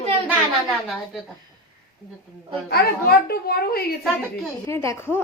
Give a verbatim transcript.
না না না না এটা দেখো